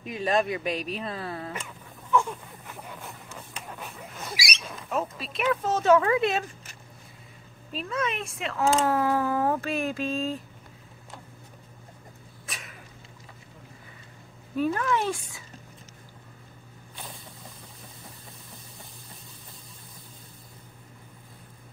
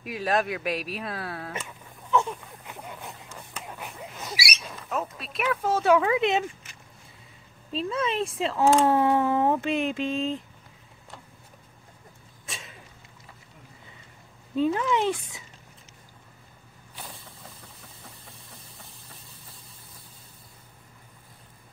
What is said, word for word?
You love your baby, huh? Oh, be careful. Don't hurt him. Be nice. Oh, baby. Be nice.